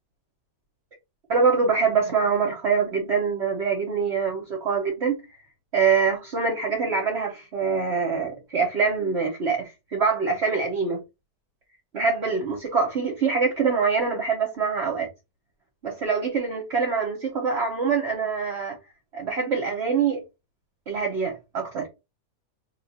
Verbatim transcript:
انا برضو بحب اسمع عمر خيرت جدا، بيعجبني موسيقاه جدا. آه، خصوصا الحاجات اللي عملها في في افلام في الأ- في بعض الافلام القديمه. بحب الموسيقى في في حاجات كده معينه انا بحب اسمعها اوقات. بس لو جيت اللي نتكلم عن الموسيقى بقى عموما، انا بحب الاغاني الهاديه اكتر.